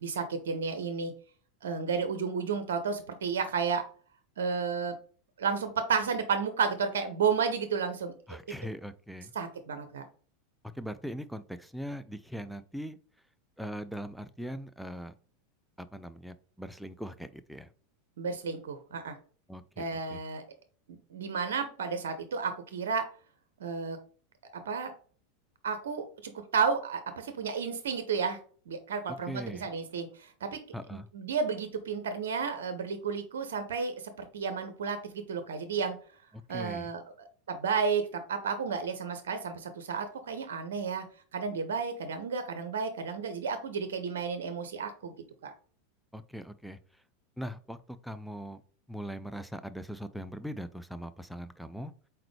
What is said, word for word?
disakitinnya ini, eee, nggak ada ujung-ujung tahu-tahu seperti ya kayak, eee, langsung petasan depan muka gitu kayak bom aja gitu langsung, itu Oke oke. sakit banget, Kak. Oke, berarti ini konteksnya dikhianati, eee, dalam artian, eee, apa namanya, berselingkuh kayak gitu ya? Berselingkuh, heeh. Oke oke. Eee, di mana pada saat itu aku kira, eee, apa, aku cukup tahu, a apa sih, punya insting gitu ya, bia kan kalau perempuan tuh bisa Oke. ada insting. Tapi ki Heeh. dia begitu pinternya, eee, berliku-liku sampai seperti yang manipulatif gitu loh, Kak. Jadi yang, Oke. eee, tetap baik, tetap apa, aku nggak lihat sama sekali sampai satu saat kok kayaknya aneh ya, kadang dia baik, kadang enggak, kadang baik, kadang enggak. Jadi aku jadi kayak dimainin emosi aku gitu, Kak. Oke oke. Nah, waktu kamu mulai merasa ada sesuatu yang berbeda tuh sama pasangan kamu